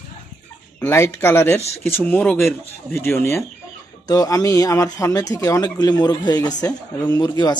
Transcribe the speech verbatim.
Light কালারের কিছু মোরগের ভিডিও নিয়ে। তো আমি আমার ফার্মে থেকে অনেকগুলি মোরগ হয়ে গেছে এবং মুরগিও আছে।